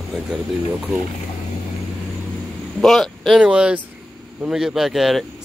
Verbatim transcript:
They gotta be real cool. But anyways, let me get back at it.